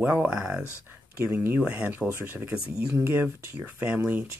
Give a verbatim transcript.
well as giving you a handful of certificates that you can give to your family, to